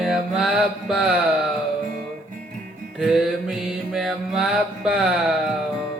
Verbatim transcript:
มาเปล่าเธอมีแม่มาเปล่า